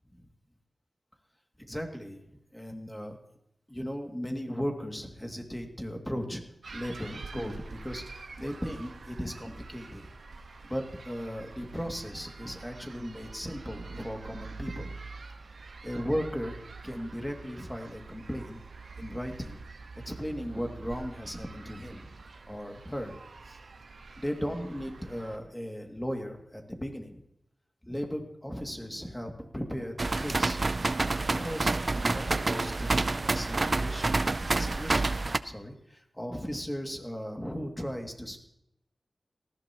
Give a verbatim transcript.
Exactly. And, uh, you know, many workers hesitate to approach labor code because they think it is complicated. But uh, the process is actually made simple for common people. A worker can directly file a complaint in writing explaining what wrong has happened to him or her. They don't need uh, a lawyer at the beginning. Labor officers help prepare the case. First, that goes to the examination, examination, sorry, officers uh, who tries to